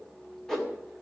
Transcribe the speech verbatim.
(no speech)